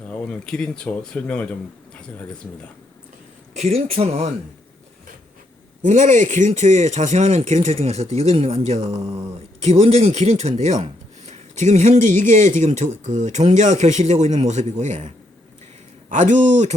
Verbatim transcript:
자, 오늘 기린초 설명을 좀 하겠습니다. 기린초는 우리나라의 기린초에 자생하는 기린초 중에서도 이건 완전 기본적인 기린초인데요. 지금 현재 이게 지금 조, 그 종자가 결실되고 있는 모습이고요. 아주